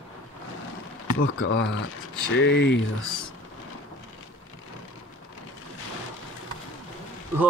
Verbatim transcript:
Look at that. Jesus. Look.